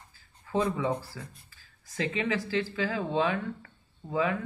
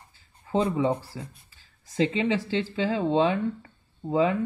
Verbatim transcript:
Four blocks है। Second stage पे है वन वन